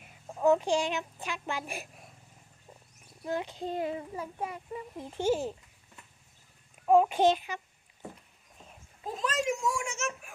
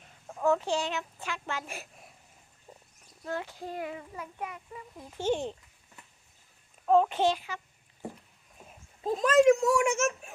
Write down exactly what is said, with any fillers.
โอเคครับชักมันโอเคหลังจากนั่งผีที่โอเคครับผมไม่ได้โม้นะครับ